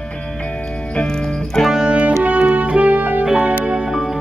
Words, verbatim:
(no speech)